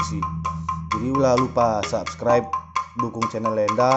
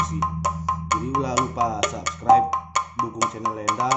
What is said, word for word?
deskripsi. Jadi jangan lupa subscribe, dukung channel Lenda